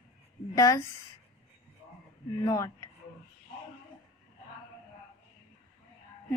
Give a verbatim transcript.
does not.